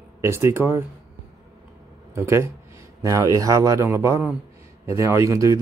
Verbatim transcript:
S D card. Okay. Now it highlighted on the bottom, and then all you can do